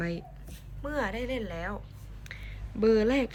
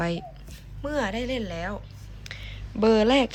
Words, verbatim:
ไปเมื่อได้เล่นแล้วเบอร์แรก